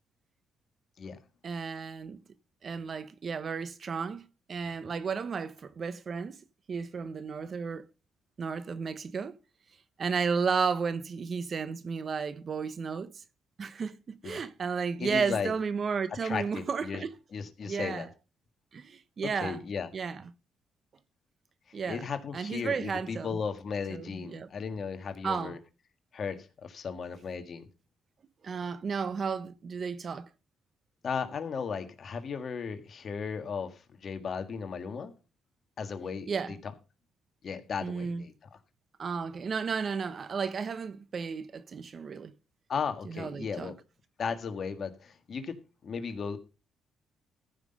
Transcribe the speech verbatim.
Yeah. and and like yeah, very strong. And like one of my fr- best friends, he is from the north or north of Mexico, and I love when he he sends me like voice notes. Yeah. And like, It is yes, tell like me more, tell me attractive. more. You you you say Yeah, that. Okay, yeah, yeah. yeah, It yeah. happened And he's here very in the people handsome. of So Medellin. yeah. I don't know, have you ever Oh, heard of someone of Medellin? uh, no. How do they talk? Uh, I don't know, like, have you ever heard of J Balvin or Maluma as a way they Yeah. talk? Yeah, that way Mm. they talk. Oh, okay. No, no, no, no. Uh, Like I haven't paid attention really Ah, to okay, how they yeah, well, talk. that's the way, but you could maybe go.